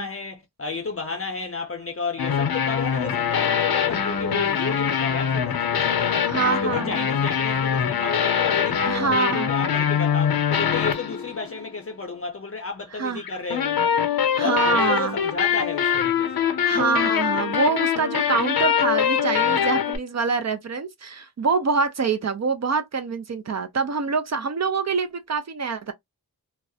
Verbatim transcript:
है, ये तो बहाना है ना पढ़ने का और ये सब तो ये तो दूसरी भाषा में कैसे पढ़ूंगा, तो बोल रहे आप बदतमीजी कर रहे हो। समझाता है उसको। हाँ हाँ वो उसका जो काउंटर था ये चाइनीज जापानीज वाला रेफरेंस वो बहुत सही था, वो बहुत कन्विंसिंग था। तब हम लोग हम लोगों के लिए भी काफी नया था।